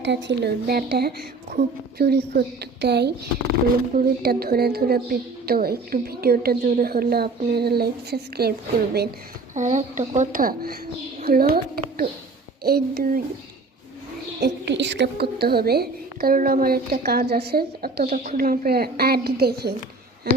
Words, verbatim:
ব্যাটা ছিল, ব্যাটা খুব চুরি করতো, তাই বুড়িটা ধরে ধরে পিটত। একটু ভিডিওটা জুড়ে হলো, আপনারা লাইক সাবস্ক্রাইব করবেন। আর একটা কথা হলো, একটু এই দুই একটু স্কিপ করতে হবে, কারণ আমার একটা কাজ আছে। ততক্ষণ আপনারা অ্যাড দেখেন।